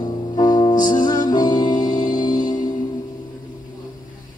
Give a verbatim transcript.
(no speech)